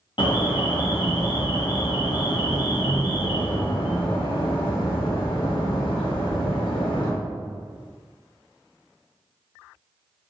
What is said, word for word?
(no speech)